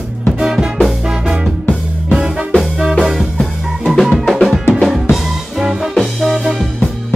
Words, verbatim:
(no speech)